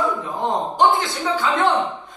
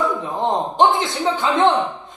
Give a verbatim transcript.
어떻게 생각하면